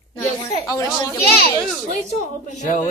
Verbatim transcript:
No, yes. I want to see the yes. Please don't open that.